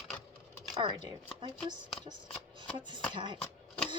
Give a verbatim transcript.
Alright, dude. Like, just, just, what's his time?